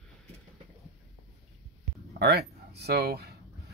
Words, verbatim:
All right, so